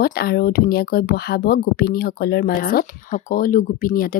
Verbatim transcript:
আৰু ধুনীয়াকৈ বহাব গোপিনীসকলৰ মাজত সকলো গোপিনী ইয়াতে